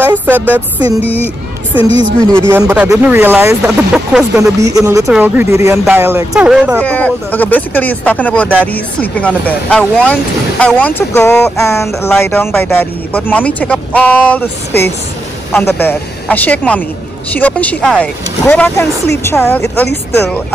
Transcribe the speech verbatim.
I said that Cindy, Cindy's Grenadian, but I didn't realize that the book was going to be in literal Grenadian dialect. Hold up, yeah. hold up. Okay, basically it's talking about daddy sleeping on the bed. I want, I want to go and lie down by daddy, but mommy take up all the space on the bed. I shake mommy. She open she eye. Go back and sleep, child. It's early still.